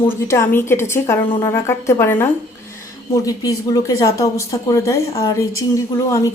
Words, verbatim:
মুরগিটা আমিই কেটেছি, কারণ ওনারা কাটতে পারে না। মুরগির পিসগুলোকে যাতা অবস্থা করে দেয়। আর এই চিংড়িগুলো আমি